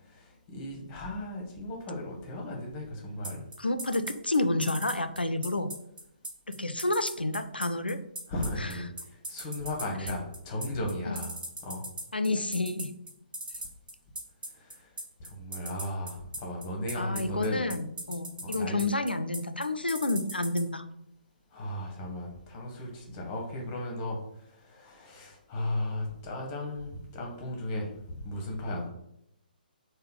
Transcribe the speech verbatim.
이 아 찍먹파들하고 대화가 안 된다니까 정말. 붕어파들 특징이 뭔 줄 알아? 약간 일부러 이렇게 순화시킨다 단어를. 아니 순화가 아니라 정정이야. 어 아니지. 정말 아 봐봐 너네 아 언니 너는 이거는 어 어, 이건 날 겸상이 안 된다. 탕수육은 안 된다. 아 잠깐만 탕수육 진짜 아, 오케이 그러면 너 아 짜장 짬뽕 중에 무슨 파야?